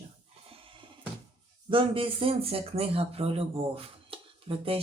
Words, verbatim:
Дом бісин – це книга про любов, про те,